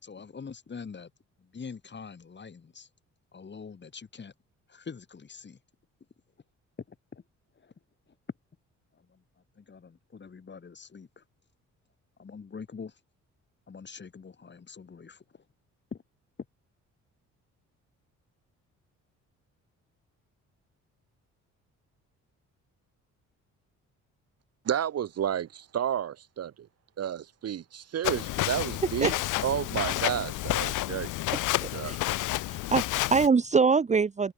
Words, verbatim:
So I understand that being kind lightens a load that you can't physically see. I think I done put everybody to sleep. I'm unbreakable. I'm unshakable. I am so grateful. That was like star-studded uh, speech. Seriously, that was deep. Oh my gosh, that was great. Good job. I, I am so grateful.